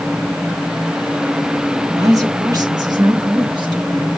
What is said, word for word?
These are horses, isn't it?